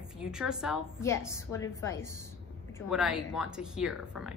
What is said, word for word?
future self? Yes. What advice would you want What I hear? want to hear from my